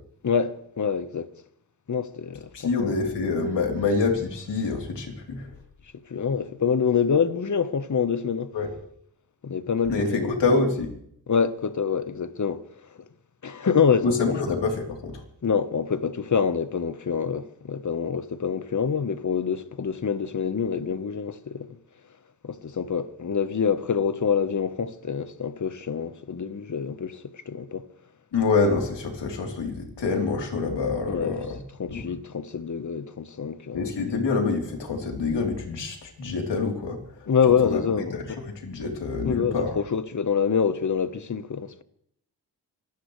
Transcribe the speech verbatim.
Ouais, ouais, exact. Non, c'était euh, Pi, on franchement. avait fait euh, Ma- Maya, Pipi, et ensuite je sais plus. Je sais plus, hein, on a fait pas mal de... On a pas mal bougé, hein, franchement, en deux semaines, hein. Ouais. On avait pas mal On avait fait bougé. Kotao aussi. Ouais, Kota, ouais, exactement. Non, ouais, ça, Osamu, on n'a franchement. pas fait par contre. Non, bon, on pouvait pas tout faire, on n'avait pas non plus un, euh, on avait pas, non- on restait pas non plus un mois, mais pour deux, pour deux semaines, deux semaines et demie, on avait bien bougé, hein, c'était non, c'était sympa. La vie après le retour à la vie en France, c'était c'était un peu chiant au début, j'avais un peu le seum, je te mens pas. Ouais, non, c'est sûr que ça change, il faisait tellement chaud là-bas, oh là Ouais, il faisait là. trente-huit, trente-sept degrés, trente-cinq. euh. Et ce qui était bien là-bas, il fait trente-sept degrés, mais tu, te tu te jettes à l'eau, quoi. Ouais, Tu voilà, retournes c'est à ça. Paris, t'as chaud et tu te jettes euh, Ouais, nulle ouais, t'as part. trop chaud, tu vas dans la mer ou tu vas dans la piscine, quoi.